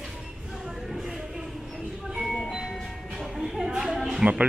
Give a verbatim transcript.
Ma